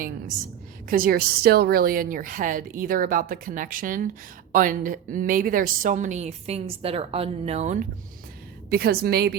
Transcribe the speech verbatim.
things because you're still really in your head, either about the connection, and maybe there's so many things that are unknown, because maybe